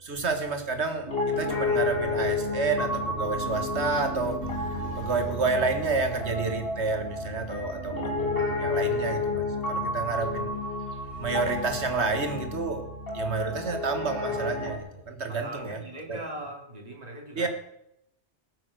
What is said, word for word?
susah sih Mas, kadang kita cuma ngarepin A S N atau pegawai swasta atau pegawai-pegawai lainnya yang kerja di retail misalnya atau atau yang lainnya gitu Mas. Kalau kita ngarepin mayoritas yang lain gitu, ya mayoritasnya tambang masalahnya gitu. Kan tergantung ya. Ilegal. Jadi mereka juga ya.